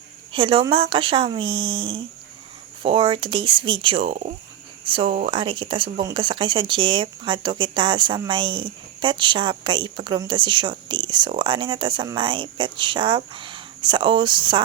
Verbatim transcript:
Hello mga kasyami! For today's video, so ari kita subong ka sakay sa jeep, makato kita sa may pet shop kay ipag-room ta si Shorty. So ari na ta sa may pet shop sa Osa